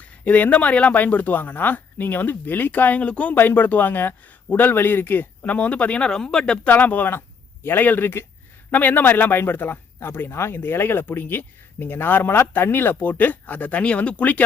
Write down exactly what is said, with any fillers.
இதை எந்த மாதிரியெல்லாம் பயன்படுத்துவாங்கன்னா, நீங்கள் வந்து வெளிக்காயங்களுக்கும் பயன்படுத்துவாங்க. உடல் வலி இருக்குது, நம்ம வந்து பார்த்திங்கன்னா ரொம்ப டெப்த்தாலாம் போக வேணாம், இலைகள் இருக்குது, நம்ம எந்த மாதிரிலாம் பயன்படுத்தலாம் அப்படின்னா, இந்த இலைகளை பிடுங்கி நீங்கள் நார்மலாக தண்ணியில் போட்டு அந்த தண்ணியை வந்து குளிக்க